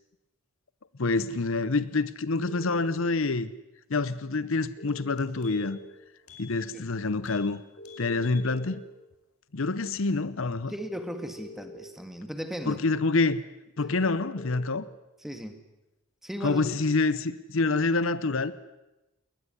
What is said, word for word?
Pues, no sé, de- de- ¿nunca has pensado en eso de, digamos, si tú te- tienes mucha plata en tu vida y te ves que te estás dejando calvo, ¿te harías un implante? Yo creo que sí, ¿no? A lo mejor. Sí, yo creo que sí, tal vez también. Pues Porque, o sea, depende. como que, ¿por qué no, no? Al fin y al cabo. Sí, sí. Sí, Como pues igual. si, si, si, si, ¿verdad? Si es natural,